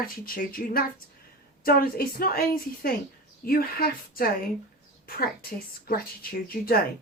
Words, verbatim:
Gratitude, you have to, darlings, it's not an easy thing. You have to practice gratitude. You do.